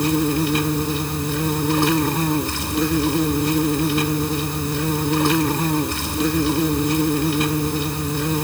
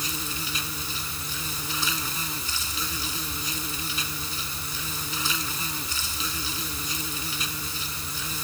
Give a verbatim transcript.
(no speech)